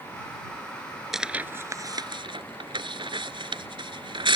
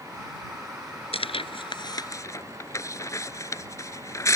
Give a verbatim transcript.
(no speech)